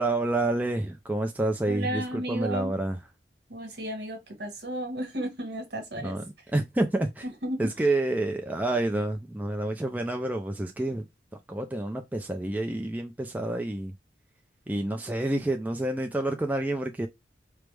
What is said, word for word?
Hola, hola Ale, ¿cómo estás ahí? Hola, Discúlpame la amigo. hora. Oh, sí, amigo, ¿qué pasó a estas No, horas? es que, ay, no, no me da mucha pena, pero pues es que acabo de tener una pesadilla ahí bien pesada y, y no sé, dije, no sé, necesito hablar con alguien porque